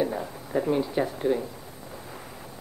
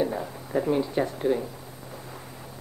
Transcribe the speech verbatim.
That means just doing.